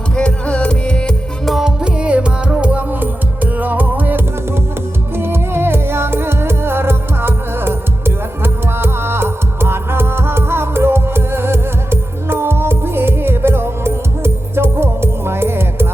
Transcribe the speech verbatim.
เพลมีน้องพี่มารวมลอยกระทงพี่ยังรักมันเดือนธันวาผ่านน้ำลงน้องพี่ไปลงเจ้าคงไม่